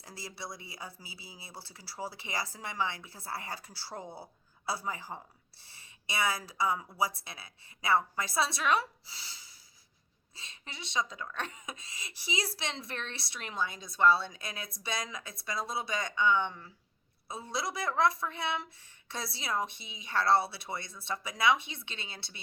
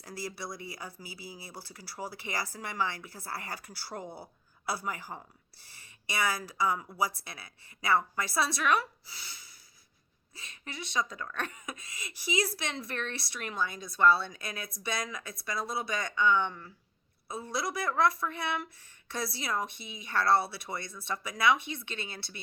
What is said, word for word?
and the ability of me being able to control the chaos in my mind because I have control of my home and um, what's in it. Now, my son's room, I just shut the door. He's been very streamlined as well, and, and it's been it's been a little bit um a little bit rough for him because, you know, he had all the toys and stuff, but now he's getting into being